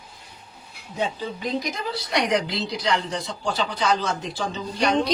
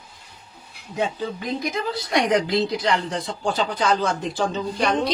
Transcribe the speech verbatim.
দেখ তো ব্লিঙ্কিটে বলিস না, দেখ ব্লিঙ্কিটের আলু দেখ, সব পচা পচা আলু, আর দেখ চন্দ্রমুখী আলু।